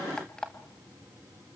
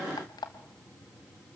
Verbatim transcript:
(no speech)